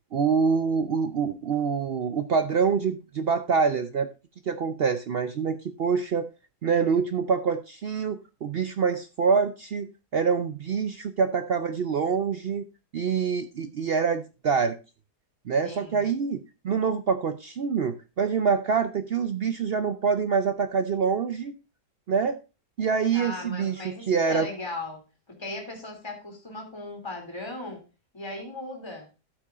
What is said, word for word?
o, o, o, o padrão de, de batalhas, né? Porque o que que acontece? Imagina que, poxa, né, no último pacotinho, o bicho mais forte era um bicho que atacava de longe e, e, e era Dark, né? Só que Sim. aí, no novo pacotinho, vai vir uma carta que os bichos já não podem mais atacar de longe, né? E aí Ah, esse ma- bicho mas que isso que é era legal, porque aí a pessoa se acostuma com um padrão e aí muda.